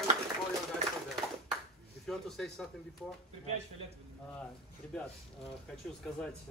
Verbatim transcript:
Before you guys are there. If you want to say something before? А, ребят, хочу сказать